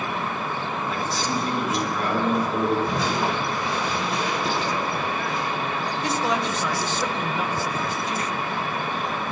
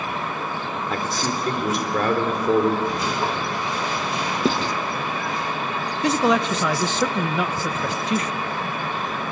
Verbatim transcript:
I could see people just crowding forward. Physical exercise is certainly not for the presbyterian.